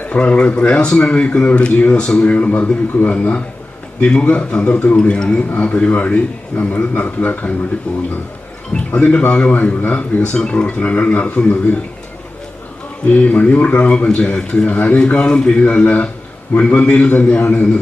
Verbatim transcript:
പ്രയാസം അനുഭവിക്കുന്നവരുടെ ജീവിത സൗകര്യങ്ങൾ വർദ്ധിപ്പിക്കുക എന്ന ദ്വിമുഖ തന്ത്രത്തിലൂടെയാണ് ആ പരിപാടി നമ്മൾ നടപ്പിലാക്കാൻ വേണ്ടി പോകുന്നത്. അതിൻ്റെ ഭാഗമായുള്ള വികസന പ്രവർത്തനങ്ങൾ നടത്തുന്നതിൽ ഈ മണിയൂർ ഗ്രാമപഞ്ചായത്ത് ആരെക്കാളും പിന്നിലല്ല, മുൻപന്തിയിൽ തന്നെയാണ് എന്ന്